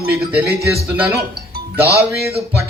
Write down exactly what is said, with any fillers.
మీకు తెలియజేస్తున్నాను. దావీదు పట్ల